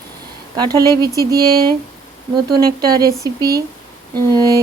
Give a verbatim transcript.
কাঁঠালের বিচি দিয়ে নতুন একটা রেসিপি